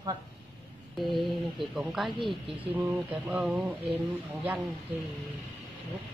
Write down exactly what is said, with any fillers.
Phật. Thì chị cũng có gì chị xin cảm ơn em Hồng Danh thì